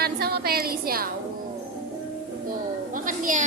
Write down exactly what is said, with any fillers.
sama Felicia. Oh. Tuh, makan dia.